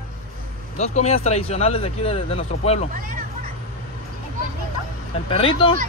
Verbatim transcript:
Dos comidas tradicionales de aquí de, de nuestro pueblo. ¿El perrito? ¿El perrito?